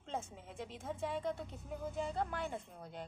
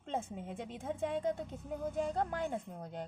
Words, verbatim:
Plus में है, जब इधर जाएगा तो किस में हो जाएगा, माइनस में हो जाएगा।